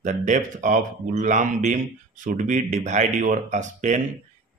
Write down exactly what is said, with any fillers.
The depth of Gullam beam should be divide your span